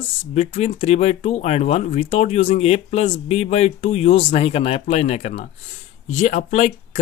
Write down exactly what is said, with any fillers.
between three by to and one without using a plus b by to use नहीं करना, apply नहीं करना। ये अप्लाई